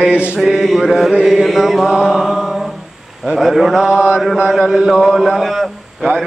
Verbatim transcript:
ശ്രീ ഗുരവേ നമഃ. കരുണാരുണകല്ലോല